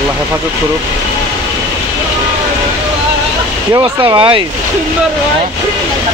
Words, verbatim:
আল্লাহ হেফাজত করুক। কি অবস্থা ভাই? সুন্দর ভাই।